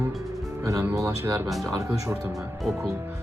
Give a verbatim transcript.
Önemli olan şeyler bence arkadaş ortamı, okul,